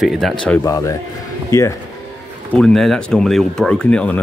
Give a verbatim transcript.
fitted that tow bar there. Yeah, all in there. That's normally all broken. It on